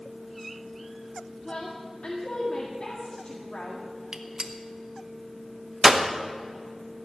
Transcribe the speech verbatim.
Well, I'm trying my best to grow.